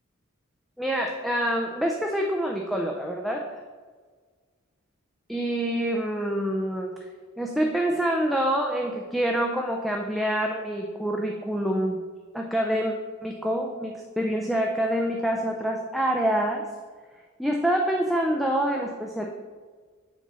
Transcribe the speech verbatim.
Mira, am, ves que soy comunicóloga, ¿verdad? Y mm, estoy pensando en que quiero como que ampliar mi currículum académico, mi experiencia académica hacia otras áreas. Y estaba pensando en especializarme